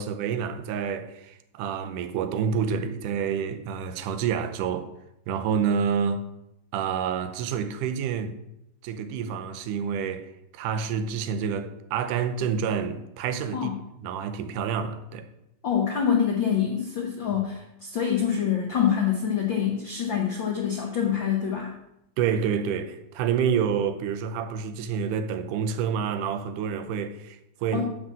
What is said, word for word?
斯维纳，在啊、美国东部这里，在呃乔治亚州。然后呢，呃，之所以推荐这个地方，是因为它是之前这个《阿甘正传》拍摄的地点，哦然后还挺漂亮的。对，哦，我看过那个电影，所哦，所以就是汤姆汉克斯那个电影是在你说的这个小镇拍的，对吧？对对对，它里面有，比如说他不是之前有在等公车吗？然后很多人会会哦